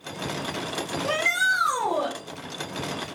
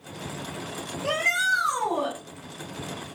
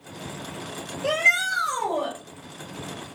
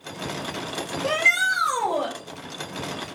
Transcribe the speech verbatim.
(no speech)